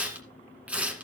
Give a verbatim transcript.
(no speech)